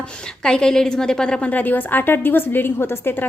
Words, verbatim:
काही काही लेडीजमध्ये पंधरा पंधरा दिवस आठ आठ दिवस ब्लिडिंग होत असते. तर